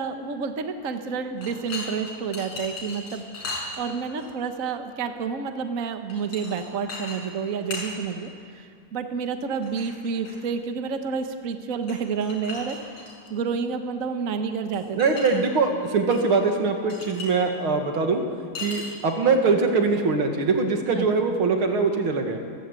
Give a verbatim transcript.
वो बोलते हैं ना कल्चरल डिसइंटरेस्ट हो जाता है कि मतलब और मैं ना थोड़ा-सा क्या कहूँ मतलब मैं मुझे बैकवर्ड समझ लो या जो भी समझ लो, बट मेरा थोड़ा बीफ वीफ से क्योंकि मेरा थोड़ा स्पिरिचुअल बैकग्राउंड है और ग्रोइंग अप मतलब हम नानी घर जाते थे। Right, right. देखो सिंपल सी बात है, इसमें आपको एक चीज़ मैं अ, बता दूँ कि अपना कल्चर कभी नहीं छोड़ना चाहिए। देखो जिसका हाँ जो है जी। वो फ़ॉलो कर रहा है वो चीज़ अलग है।